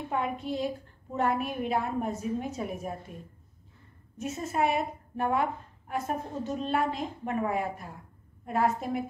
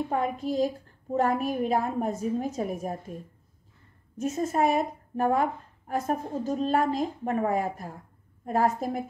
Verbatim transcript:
Park की एक पुरानी वीरान मस्जिद में चले जाते, जिसे शायद नवाब असफउद्दौला ने बनवाया था। रास्ते में